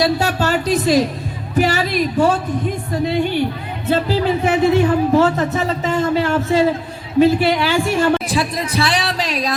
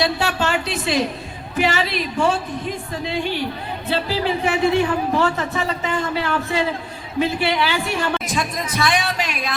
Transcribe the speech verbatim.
जनता party से प्यारी, बहुत ही स्नेही, जब भी मिलते हैं दीदी हम बहुत अच्छा लगता है हमें आपसे मिलके। ऐसी हम छत्र छाया में